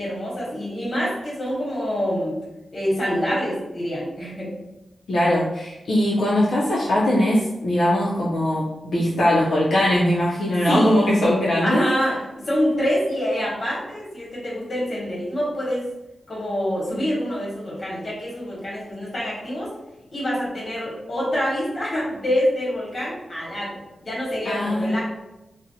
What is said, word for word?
hermosas y, y más que son como eh, saludables, diría. Claro. Y cuando estás allá tenés, digamos, como vista a los volcanes, me imagino, ¿no? Como que Sí, son grandes. ajá, son tres y eh, aparte, si es que te gusta el senderismo, puedes como subir uno de esos volcanes, ya que esos volcanes pues no están activos y vas a tener otra vista desde el volcán al lago. Ya no sería como el Ah, lago.